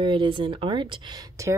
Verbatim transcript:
It is in art, tarot